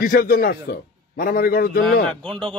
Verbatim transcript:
কিসের জন্য আসছো? মারামারি করার জন্য?